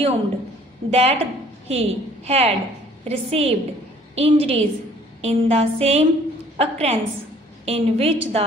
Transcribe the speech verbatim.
assumed that he had received injuries in the same occurrence in which the